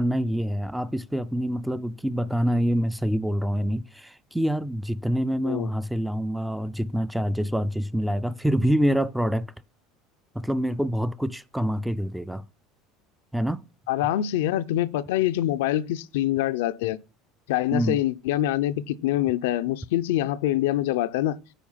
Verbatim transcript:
करना ये है, आप इस पे अपनी मतलब कि बताना ये मैं सही बोल रहा हूँ या नहीं, कि यार जितने में मैं हम्म। वहाँ से लाऊंगा और जितना चार्जेस वार्जेस मिलाएगा फिर भी मेरा प्रोडक्ट मतलब मेरे को बहुत कुछ कमा के दे देगा, है ना। आराम से यार, तुम्हें पता है ये जो मोबाइल की स्क्रीन गार्ड्स आते हैं चाइना से हम्म। इंडिया में आने पे कितने में मिलता है? मुश्किल से यहाँ पे इंडिया में जब आता है ना,